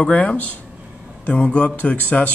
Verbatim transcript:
programs. Then we'll go up to accessories.